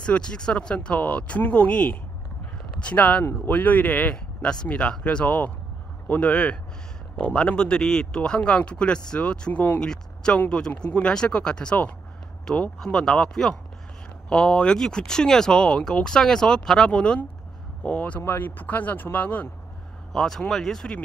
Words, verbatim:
지식산업센터 준공이 지난 월요일에 났습니다. 그래서 오늘 어, 많은 분들이 또 한강 두클래스 준공 일정도 좀 궁금해 하실 것 같아서 또 한번 나왔고요. 어, 여기 구 층에서 그러니까 옥상에서 바라보는 어, 정말 이 북한산 조망은 아, 정말 예술입니다.